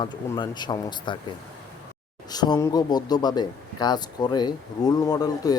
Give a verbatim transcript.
সমাজ উন্নয়ন সংস্থাকে সংঘবদ্ধভাবে কাজ করে রোল মডেল তৈরি